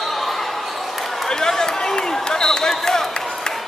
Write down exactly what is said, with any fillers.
Hey, y'all gotta move. Y'all gotta wake up.